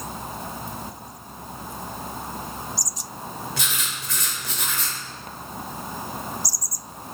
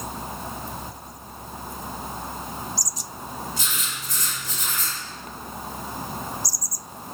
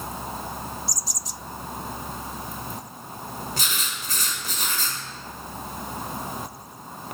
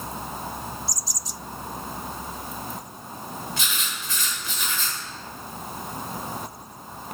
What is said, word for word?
(no speech)